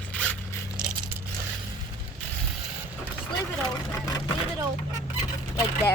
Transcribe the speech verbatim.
Just leave it open. Leave it open. Like that.